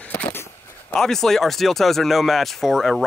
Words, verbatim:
Obviously, our steel toes are no match for a